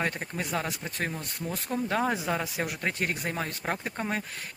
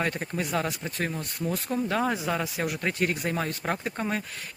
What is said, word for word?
Так як ми зараз працюємо з мозком, да, зараз я вже третій рік займаюся практиками,